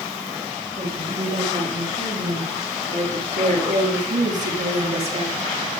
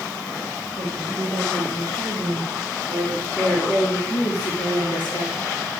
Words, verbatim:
Their, their reviews are going to